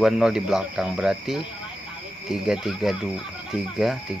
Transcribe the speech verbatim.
dua nol di belakang berarti tiga tiga dua tiga tiga